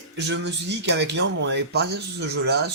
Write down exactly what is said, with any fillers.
Je me suis dit qu'avec Léandre, on avait parlé sur ce jeu-là.